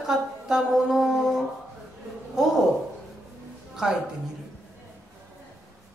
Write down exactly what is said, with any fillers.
買ったものを書いてみる。